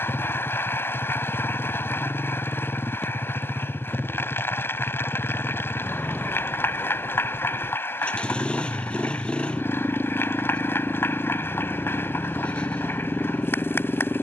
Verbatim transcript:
(no speech)